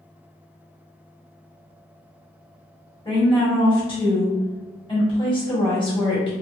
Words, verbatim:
Drain that off too, and place the rice where it